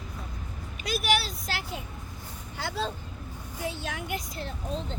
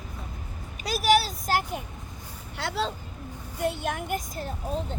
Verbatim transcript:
Who goes second? How about the youngest to the oldest?